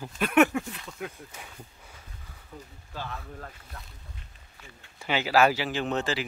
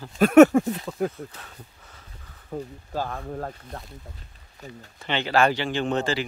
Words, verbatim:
Ngày cái đào chân dương mưa tới đi